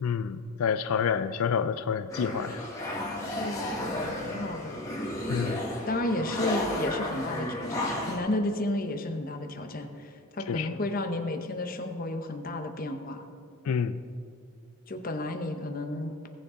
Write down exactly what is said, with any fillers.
嗯，在长远小小的长远计划上。对。嗯。当然也是也是很大的挑战，难得的经历也是很大的挑战，它可能确实。会让你每天的生活有很大的变化。嗯。就本来你可能